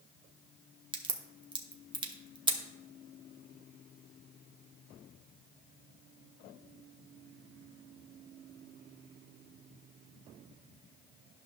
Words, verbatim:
(no speech)